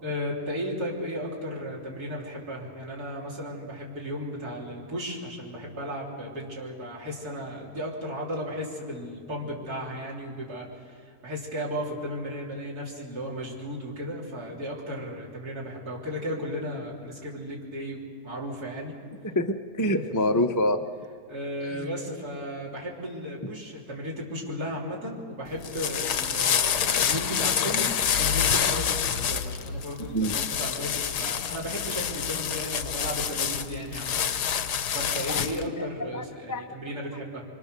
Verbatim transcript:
آه، انت ايه طيب ايه اكتر تمرينة بتحبها؟ يعني انا مثلا بحب اليوم بتاع البوش عشان بحب العب بنش اوي، بحس انا دي اكتر عضلة بحس بالبامب بتاعها يعني، وبيبقى بحس كده بقف قدام المراية بلاقي نفسي اللي هو مشدود وكده، فدي اكتر تمرينة بحبها. وكده كده كلنا بنسكيب الليج دي معروفة يعني. معروفة. آه، بس فبحب البوش، تمرينة البوش كلها عامة، وبحب اليوم بتاع البايسبس عشان بيدي البايسبس بالذات، عشان انا برضو النظام بتاع البايسبس انا بحب شكل الجسم يعني لما بلعب التمارين دي يعني عامة. فانت ايه ايه اكتر آه، يعني تمرينة بتحبها؟